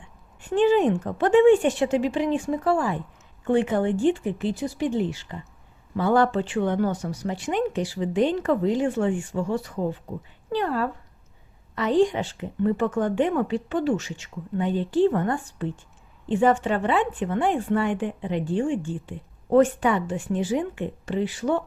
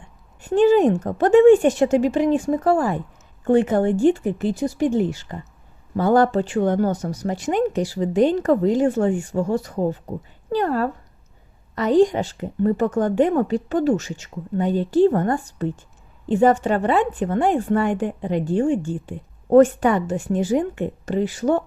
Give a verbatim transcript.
«Сніжинко, подивися, що тобі приніс Миколай!» – кликали дітки кицю з-під ліжка. Мала почула носом смачненьке й швиденько вилізла зі свого сховку. Няв! А іграшки ми покладемо під подушечку, на якій вона спить. І завтра вранці вона їх знайде, раділи діти. Ось так до Сніжинки прийшло